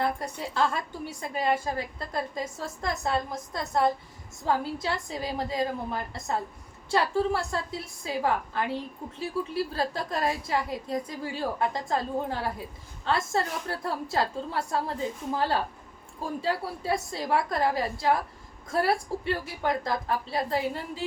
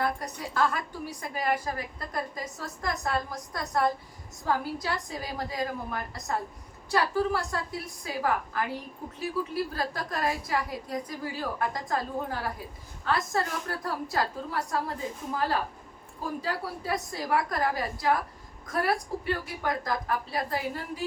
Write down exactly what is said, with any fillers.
कसे आहात तुम्ही सगळे आशा व्यक्त करते. स्वस्त असाल, मस्त असाल, स्वामींच्या सेवेमध्ये रममाण असाल. चातुर्मासातील सेवा आणि कुठली कुठली व्रत करायची आहेत ह्याचे व्हिडिओ आता चालू होणार आहेत. आज सर्वप्रथम चातुर्मासामध्ये तुम्हाला कोणत्या कोणत्या सेवा कराव्यात ज्या खरंच उपयोगी पडतात आपल्या दैनंदिन